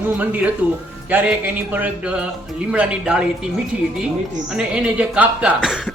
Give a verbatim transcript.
નું મંદિર હતું ત્યારે એની પર લીમડાની ડાળી હતી, મીઠી હતી, અને એને જે કાપતા